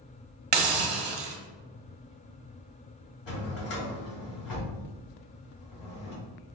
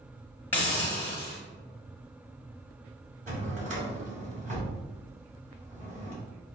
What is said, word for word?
(no speech)